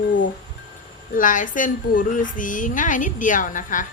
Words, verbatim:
ปูลายเส้นปู่ฤาษีง่ายนิดเดียวนะคะ